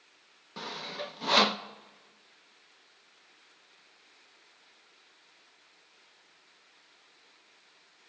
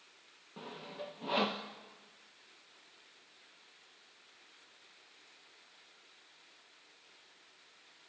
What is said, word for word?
(no speech)